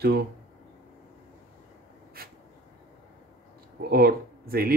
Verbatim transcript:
to or they lead